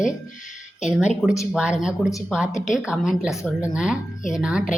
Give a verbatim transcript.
இது மாதிரி குடிச்சு பாருங்கள். குடிச்சு பார்த்துட்டு கமெண்ட்டில் சொல்லுங்கள். இதை நான் ட்ரை